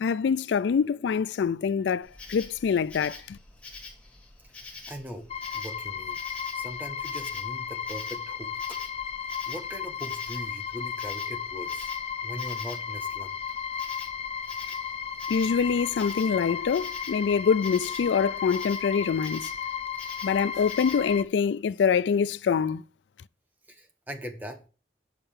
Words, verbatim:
I have been struggling to find something that grips me like that. I know what you mean. Sometimes you just need the perfect hook. What kind of books do you usually gravitate towards when you are not in a slump? Usually something lighter, maybe a good mystery or a contemporary romance. But I'm open to anything if the writing is strong. I get that.